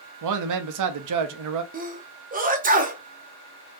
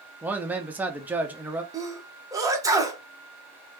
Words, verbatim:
One of the men beside the judge interrupted.